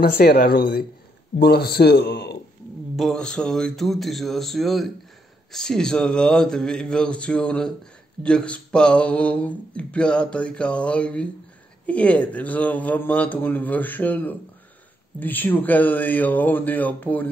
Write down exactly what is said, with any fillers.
Buonasera Rudy, buonasera, buonasera a tutti, signore e signori. Sì, sono veramente in versione Jack Sparrow, il pirata dei Caraibi. E niente, mi sono fermato con il vascello vicino a casa dei Ronnie,